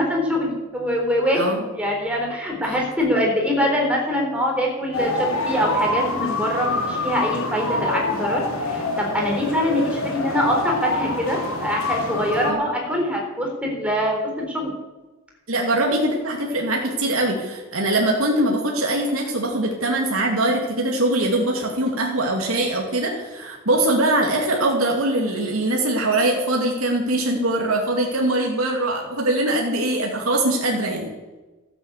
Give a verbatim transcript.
مثلًا شغلي و و آه. واكل، يعني أنا باحس إنه قد إيه بدل مثلًا ما أقعد آكل شيبسي أو حاجات من برّه ما فيش فيها أي فايدة بالعكس ضرر، طب أنا ليه فعلًا ما يجيش في بالي إن أنا أقطّع فاكهة كده آآ صغيّرة آكلها في وسط ال في وسط الشغل؟ لأ جرّبي كده هتفرق معاكِ كتير أوي، أنا لمّا كنت ما باخدش أي snacks وباخد التمن ساعات direct كده شغل يا دوب باشرب فيهم قهوة أو شاي أو كده، باوصل بقى على الآخر أفضل أقول لل لل للناس اللي حواليّا فاضل كام patient برّه، فاضل كام مريض برّه، فاضل لنا قد إيه، أبقى خلاص مش قادرة يعني.